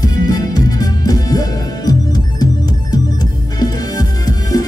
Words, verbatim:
(no speech)